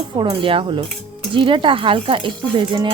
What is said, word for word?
ফোড়ন দেওয়া হলো। জিরেটা হালকা একটু ভেজে নেওয়া